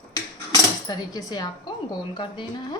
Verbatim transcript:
इस तरीके से आपको गोल कर देना है।